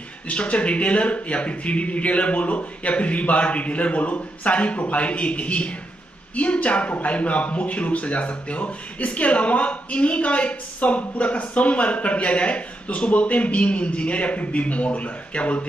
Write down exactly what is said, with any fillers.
Structure detailer या फिर three D detailer बोलो या फिर रीबार डिटेलर बोलो, सारी प्रोफाइल एक ही है। इन चार प्रोफाइल में आप मुख्य रूप से जा सकते हो। इसके अलावा इन्हीं का एक सम पूरा का सम वर्क कर दिया जाए तो उसको बोलते हैं बीम इंजीनियर या फिर बीम मॉड्यूलर। क्या बोलते हैं?